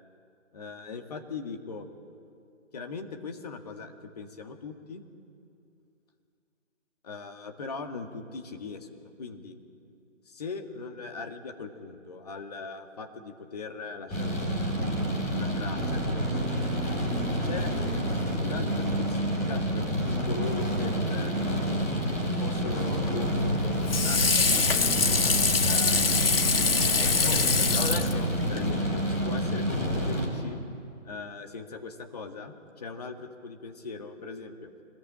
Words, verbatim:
Eh, infatti dico, chiaramente questa è una cosa che pensiamo tutti, eh, però non tutti ci riescono, quindi se non arrivi a quel punto, al fatto di poter lasciare una traccia, c'è un altro significato che possono senza questa cosa c'è un altro tipo di pensiero. Per esempio,